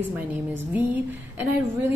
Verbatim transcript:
My name is V, and I really